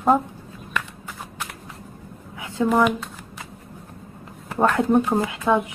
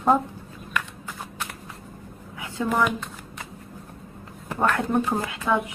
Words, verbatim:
هوب احتمال واحد منكم يحتاج